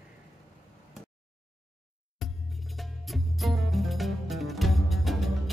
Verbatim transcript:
(no speech)